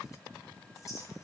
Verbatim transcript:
(no speech)